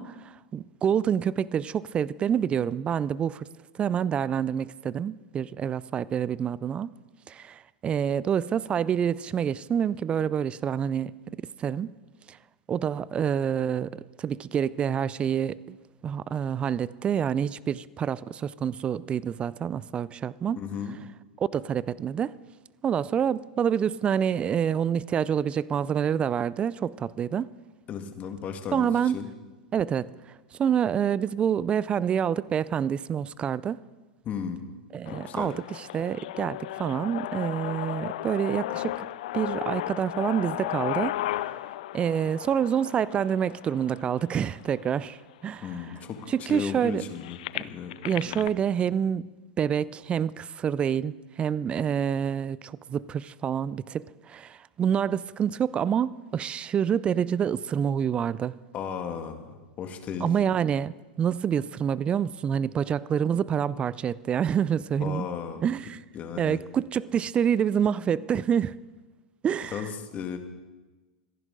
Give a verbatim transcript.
Golden köpekleri çok sevdiklerini biliyorum. Ben de bu fırsatı hemen değerlendirmek istedim bir evlat sahiplenebilme adına. Ee, dolayısıyla sahibiyle iletişime geçtim. Dedim ki böyle böyle işte ben hani isterim. O da e, tabii ki gerekli her şeyi ha- e, halletti. Yani hiçbir para söz konusu değildi zaten. Asla bir şey yapmam. Hı hı. O da talep etmedi. Ondan sonra bana bir de üstüne hani e, onun ihtiyacı olabilecek malzemeleri de verdi. Çok tatlıydı. En azından Sonra başlangıç ben, için. evet evet. Sonra e, biz bu beyefendiyi aldık. Beyefendi ismi Oscar'dı. Hmm, güzel. Aldık işte geldik falan. E, böyle yaklaşık bir ay kadar falan bizde kaldı. E, sonra biz onu sahiplendirmek durumunda kaldık tekrar. Hmm, çok Çünkü şey olduğu şöyle için mi? Böyle, ya şöyle hem bebek hem kısır değil hem e, çok zıpır falan bir tip. Bunlarda sıkıntı yok ama aşırı derecede ısırma huyu vardı. aa, hoş Ama değil. yani nasıl bir ısırma biliyor musun? Hani bacaklarımızı paramparça etti yani öyle söyleyeyim. Aa, yani Evet, küçük dişleriyle bizi mahvetti. biraz e,